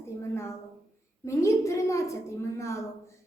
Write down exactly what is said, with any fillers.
минало, мені тринадцятий минало,